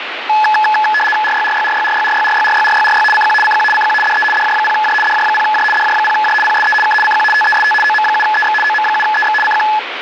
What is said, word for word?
(no speech)